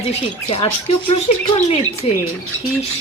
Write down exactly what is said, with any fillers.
যে শিখছে, আজকেও প্রশিক্ষণ নিচ্ছে। কি